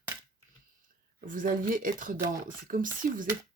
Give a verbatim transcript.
vous alliez être dans... C'est comme si vous êtes